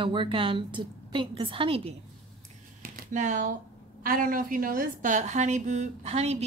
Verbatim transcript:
I work on to paint this honeybee. Now, I don't know if you know this, but honeybee, honeybee